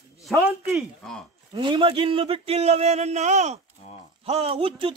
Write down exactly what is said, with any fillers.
ಶಾಂತಿ ನಿಮಗಿನ್ನು ಬಿಟ್ಟಿಲ್ಲವೇನನ್ನ ಹಾ ಹುಚ್ಚು